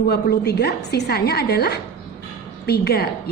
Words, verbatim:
dua puluh tiga, sisanya adalah tiga.